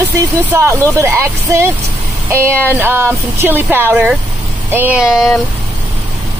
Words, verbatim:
Seasoning salt, a little bit of accent, and um, some chili powder, and